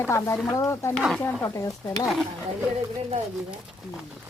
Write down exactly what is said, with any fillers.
കാന്താരി മുളക് തന്നെ വെച്ചാൽ കേട്ടോ ടേസ്റ്റ് അല്ലേ.